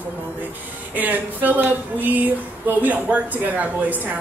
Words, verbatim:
moment. And Philip, we, well, we don't work together at Boys Town.